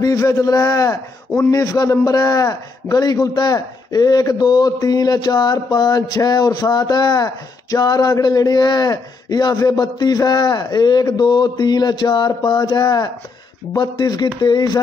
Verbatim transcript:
बीस चल रहा है, उन्नीस का नंबर है, गली खुलता है, एक दो तीन चार पाँच छः और सात है, चार आंकड़े लेने हैं। यहाँ से बत्तीस है, एक दो तीन चार पाँच है, बत्तीस की तेईस है।